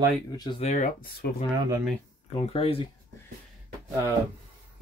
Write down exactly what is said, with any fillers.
light which is there, oh, it's swiveling around on me, going crazy. Uh,